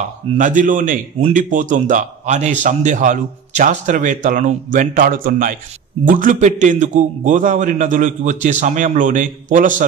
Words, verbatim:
నదిలోనే ఉండిపోతుందా అనే సందేహాలు శాస్త్రవేత్తలను వెంటాడుతున్నాయి. గుడ్లు పెట్టేందుకు గోదావరి నదిలోకి వచ్చే సమయంలోనే పులస